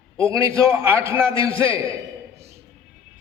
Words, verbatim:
ઓગણીસો આઠના દિવસે